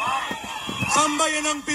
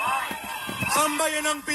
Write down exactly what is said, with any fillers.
Sambayan ng